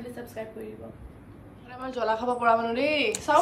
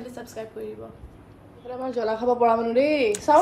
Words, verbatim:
Subscribe কৰি দিব। আমাৰ জ্বলা খাব পৰা মানুহ দেই।